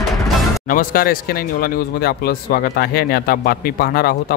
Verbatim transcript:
नमस्कार, S K nine Yeola न्यूजमध्ये आपलं स्वागत आहे आणि आता बातमी पाहणार आहोत